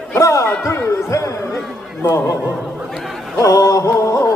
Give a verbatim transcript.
하나 둘 셋 뭐. 어.